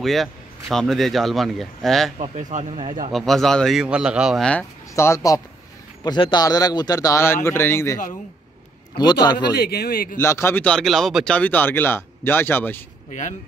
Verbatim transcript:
गया, सामने दे जाल बन गया है। पापे साथ ने बनाया जाल, पापा साथ ही ऊपर लगा हुआ है साथ पाप पर से तार दे कबूतर तार इनको ट्रेनिंग दे। वो तार ले गए हो एक लाखा भी तार के ला, वो बच्चा भी तार के ला जा, शाबाश यार।